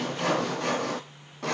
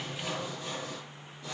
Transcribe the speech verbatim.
(no speech)